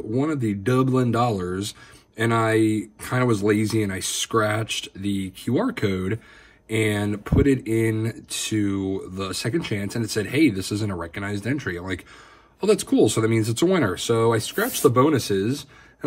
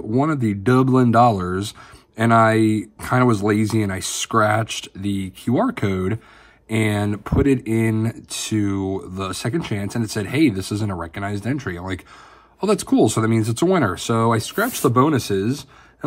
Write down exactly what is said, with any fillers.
one of the Dublin dollars, and I kind of was lazy and I scratched the Q R code and put it into the second chance, and it said, hey, this isn't a recognized entry. I'm like, oh, that's cool. So that means it's a winner. So I scratched the bonuses,